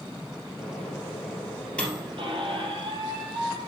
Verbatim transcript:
(no speech)